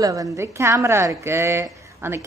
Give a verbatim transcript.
வந்து கேமரா இருக்கு. அந்த